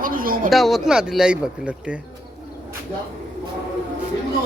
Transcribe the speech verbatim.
Da, o na di la iba kilate.